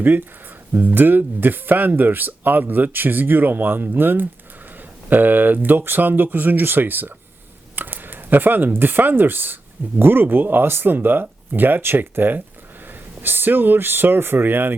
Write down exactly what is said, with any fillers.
gibi The Defenders adlı çizgi romanının doksan dokuzuncu sayısı. Efendim, Defenders grubu aslında gerçekte Silver Surfer yani